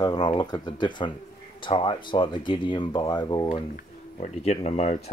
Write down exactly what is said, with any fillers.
Having a look at the different types like the Gideon Bible and what you get in a motel.